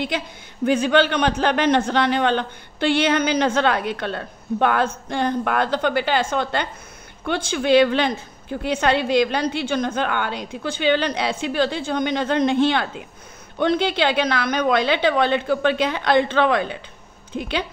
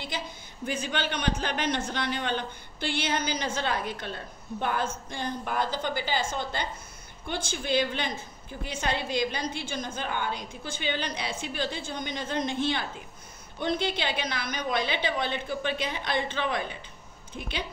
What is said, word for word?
ठीक है। विजिबल का मतलब है नज़र आने वाला, तो ये हमें नज़र आ गए कलर। बाज बाज दफ़ा बेटा ऐसा होता है कुछ वेवलेंथ, क्योंकि ये सारी वेवलेंथ थी जो नज़र आ रही थी, कुछ वेवलेंथ ऐसी भी होती है जो हमें नज़र नहीं आती, उनके क्या क्या नाम है। वॉयलेट है, वॉयलेट के ऊपर क्या है, अल्ट्रा वायलेट, ठीक है।